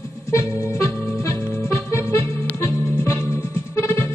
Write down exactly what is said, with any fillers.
(no speech)